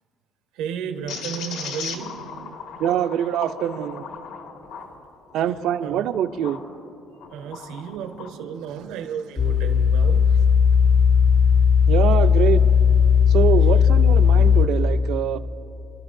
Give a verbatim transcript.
Hey, good afternoon. How are you? Yeah, very good afternoon. I'm fine. What Uh, about you? uh, see you after so long. I hope you are doing well. Yeah, great. So, what's on your mind today? Like, uh,